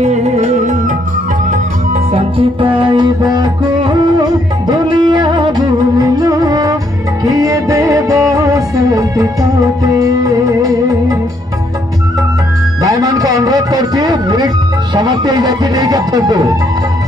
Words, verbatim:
शांति पाइबाको दुनिया भूमिलो किए देव शांति पाते भाई मान को अनुरोध करती समाप्ति जाती नहीं कर सकते।